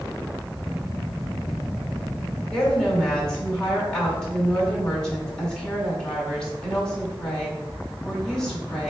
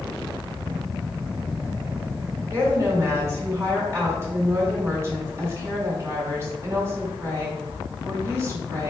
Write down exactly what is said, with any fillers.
Air nomads who hire out to the northern merchants as caravan drivers and also prey, or used to prey,